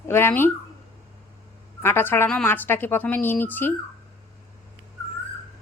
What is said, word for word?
এবার আমি কাঁটা ছাড়ানো মাছটাকে প্রথমে নিয়ে নিচ্ছি।